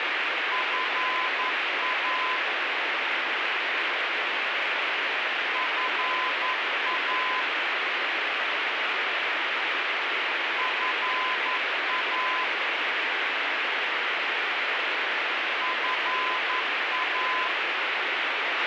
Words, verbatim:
(no speech)